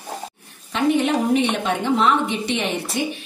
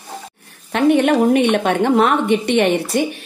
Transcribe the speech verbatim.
தண்ணி எல்லாம் ஒண்ணும் இல்ல பாருங்க, மாவு கெட்டி ஆயிருச்சு.